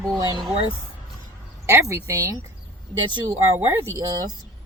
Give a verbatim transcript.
and worth everything that you are worthy of,